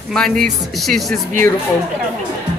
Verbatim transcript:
My niece, she's just beautiful.